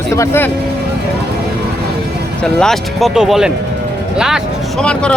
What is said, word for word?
বুঝতে পারছেন? লাস্ট কত বলেন? লাস্ট সমান করো।